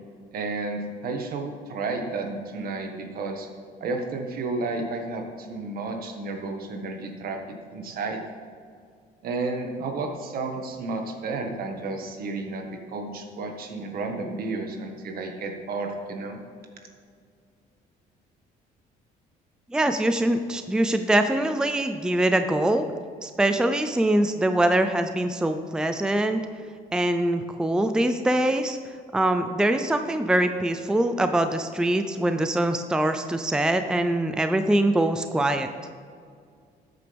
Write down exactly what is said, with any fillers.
And I should try that tonight because I often feel like I have too much nervous energy trapped inside. And a walk sounds much better than just sitting on the couch watching random videos until I get bored, you know? Yes, you should you should definitely give it a go, especially since the weather has been so pleasant and cool these days. Um, there is something very peaceful about the streets when the sun starts to set and everything goes quiet.